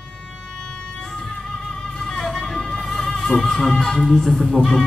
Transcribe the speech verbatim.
สงครามครั้งนี้จะสงบลง